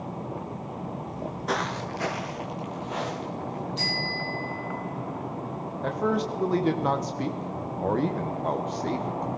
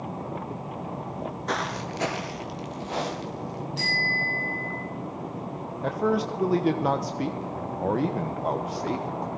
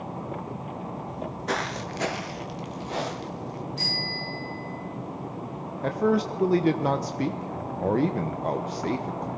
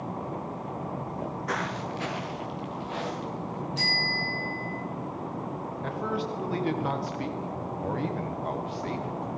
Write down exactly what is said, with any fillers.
At first, Willie did not speak, or even vouchsafe a